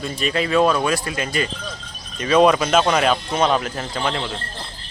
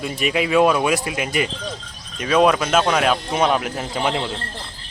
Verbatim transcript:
जे काही व्यवहार वगैरे असतील त्यांचे ते व्यवहार पण दाखवणार आहे तुम्हाला आपल्या चॅनलच्या माध्यमातून.